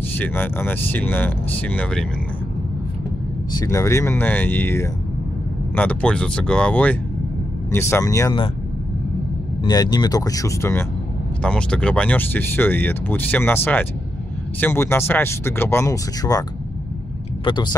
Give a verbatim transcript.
она сильно, сильно временная. Сильно временная, и надо пользоваться головой, несомненно, не одними только чувствами. Потому что грабанешься и все, и это будет всем насрать. Всем будет насрать, что ты грабанулся, чувак. Поэтому